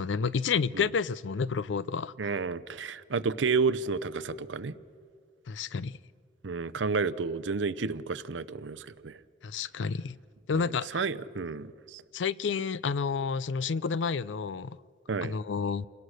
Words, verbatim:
ね、まあ、いちねんにいっかいペースですもんね、クロフォードは。うん。あと、ケーオー 率の高さとかね。確かに。うん、考えると全然いちいでもおかしくないと思いますけどね。確かに。でもなんか、さんい、うん、最近、あのーそのシンコデマイオの、はい。あの